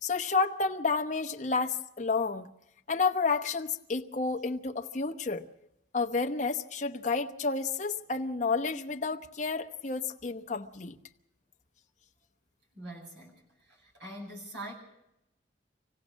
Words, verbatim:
So short term damage lasts long, and our actions echo into a future. Awareness should guide choices, and knowledge without care feels incomplete. Well said. And the side